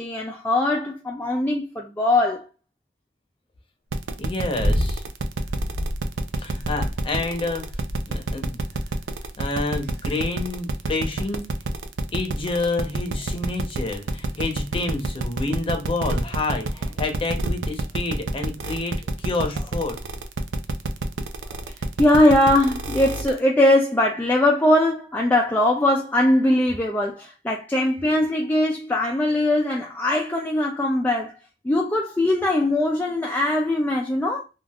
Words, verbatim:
and heart pounding football. Yes, uh, and uh, uh, grain pressing is uh, his signature. His teams win the ball high, attack with speed, and create chaos for. Yeah, yeah, it's it is. But Liverpool under Klopp was unbelievable. Like Champions Leagues, Premier Leagues, and iconic comebacks. You could feel the emotion in every match. You know.